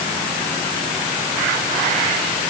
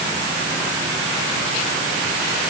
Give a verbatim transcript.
(no speech)